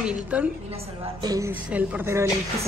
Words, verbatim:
Milton es el portero del edificio.